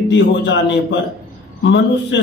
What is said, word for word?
हो जाने पर मनुष्य